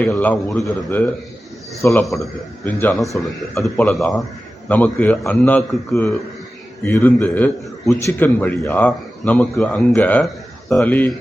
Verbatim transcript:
எல்லாம் உருகிறது சொல்லப்படுது, விஞ்ஞானம் சொல்லுது. அது போல தான் நமக்கு அண்ணாக்குக்கு இருந்து உச்சிக்கண் வழியாக நமக்கு அங்கே சளி